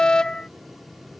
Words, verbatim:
(no speech)